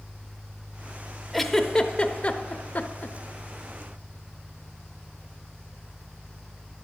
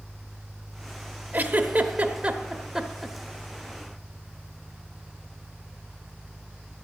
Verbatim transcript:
(no speech)